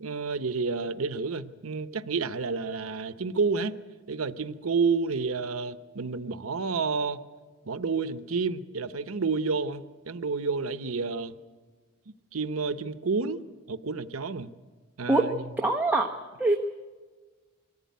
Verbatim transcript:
Ờ, vậy thì ờ, để thử coi. Ừ, chắc nghĩ đại là là là chim cu hả? Để coi chim cu thì ờ, mình mình bỏ bỏ đuôi thành chim, vậy là phải gắn đuôi vô hả? Gắn đuôi vô là cái gì? Ờ, chim ờ, chim cuốn. Ờ, cuốn là chó mà. Cuốn À, chó à?